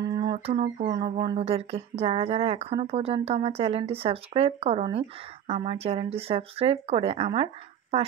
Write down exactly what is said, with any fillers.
নতুন ও পুরনো বন্ধুদেরকে, যারা যারা এখনও পর্যন্ত আমার চ্যানেলটি সাবস্ক্রাইব করোনি, আমার চ্যানেলটি সাবস্ক্রাইব করে আমার